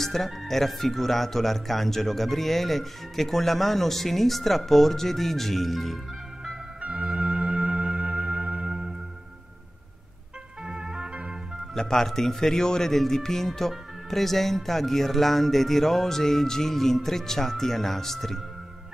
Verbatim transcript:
è raffigurato l'arcangelo Gabriele che con la mano sinistra porge dei gigli. La parte inferiore del dipinto presenta ghirlande di rose e gigli intrecciati a nastri.